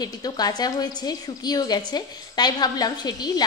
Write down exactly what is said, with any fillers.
সেটি তো কাঁচা হয়েছে, শুকিয়েও গেছে, তাই ভাবলাম সেটি